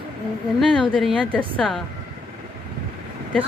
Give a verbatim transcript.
என்ன நவுதுறீங்க? செஸ்ஸா?